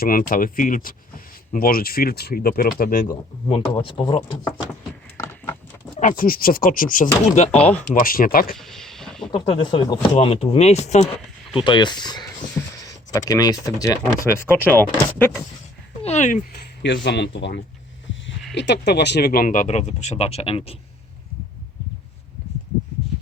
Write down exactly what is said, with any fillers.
ściągnąć cały filtr, włożyć filtr i dopiero wtedy go montować z powrotem. Jak już przeskoczy przez budę, o właśnie tak, no to wtedy sobie go wsuwamy tu w miejsce. Tutaj jest takie miejsce, gdzie on sobie skoczy, o, pyk, no i jest zamontowany. I tak to właśnie wygląda, drodzy posiadacze M-ki.